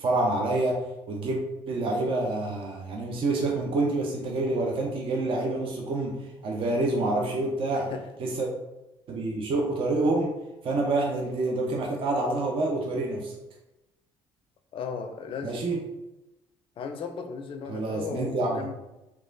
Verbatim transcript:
فرعا عليا وتجيب لي لعيبه، يعني سيبك سيبك من كونتي، بس انت جاي لي ولا كانتي، جاي لي لعيبه نص كم الفاريز وما اعرفش ايه وبتاع لسه بيشقوا طريقهم. فانا بقى انت أنت كده محتاج قاعده على القهوه بقى وتوري نفسك. اه لازم. ماشي. هنظبط وننزل نقعد على خلاص القهوة ننزل ونكمل. على